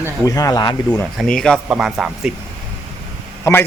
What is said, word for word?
อุ้ยห้าล้านไปดูหน่อยคันนี้ก็ประมาณสามสิบทำไม